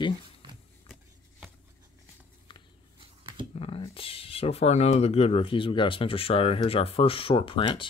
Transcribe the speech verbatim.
All right, so far none of the good rookies. We got a Spencer Strider. Here's our first short print.